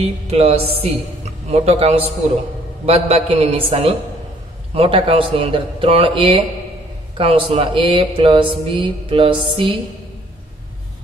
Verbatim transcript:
plus सी मोटो काउंस पूरो बाद बाकीनी निशानी मोटा काउंसनी अंदर त्रण ए काउंस में ए प्लस बी प्लस सी